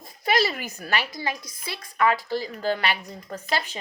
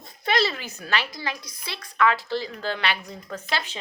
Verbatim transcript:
fairly recent, nineteen ninety-six article in the magazine Perception